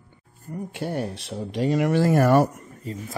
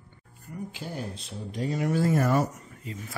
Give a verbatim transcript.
Okay, so digging everything out. You can